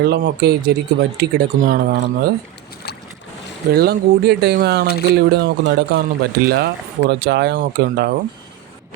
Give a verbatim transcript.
വെള്ളമൊക്കെ ശരിക്ക് വറ്റി കിടക്കുന്നതാണ് കാണുന്നത്. വെള്ളം കൂടിയ ടൈമാണെങ്കിൽ ഇവിടെ നമുക്ക് നടക്കാനൊന്നും പറ്റില്ല, കുറച്ച് ആഴമൊക്കെ ഉണ്ടാകും.